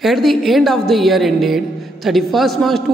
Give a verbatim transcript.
At the end of the year ended thirty-first March